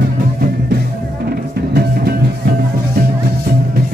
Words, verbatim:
(no speech)